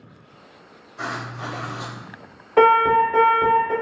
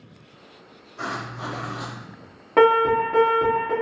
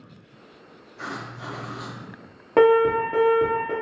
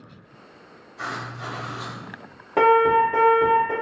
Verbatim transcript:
(no speech)